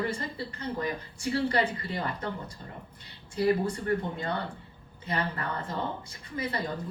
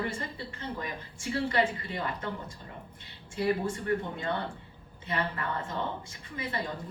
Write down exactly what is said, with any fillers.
저를 설득한 거예요. 지금까지 그래왔던 것처럼. 제 모습을 보면 대학 나와서 식품회사 연구